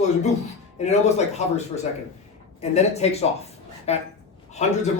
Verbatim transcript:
and it almost like hovers for a second, and then it takes off at hundreds of miles.